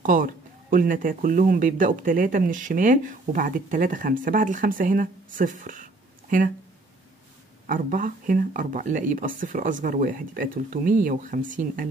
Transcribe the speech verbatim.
قار قلنا كلهم بيبدأوا بتلاتة من الشمال، وبعد التلاتة خمسة، بعد الخمسة هنا صفر، هنا أربعة، هنا أربعة، لا يبقى الصفر أصغر واحد، يبقى تلتمية وخمسين ألف